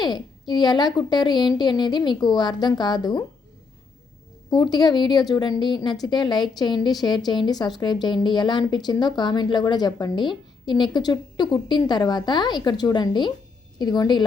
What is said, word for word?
ఇది ఎలా కుట్టారు ఏంటి అనేది మీకు అర్థం కాదు. పూర్తిగా వీడియో చూడండి, నచ్చితే లైక్ చేయండి, షేర్ చేయండి, సబ్స్క్రైబ్ చేయండి. ఎలా అనిపించిందో కామెంట్లో కూడా చెప్పండి. ఈ నెక్ చుట్టూ కుట్టిన తర్వాత ఇక్కడ చూడండి, ఇదిగోండి ఇలా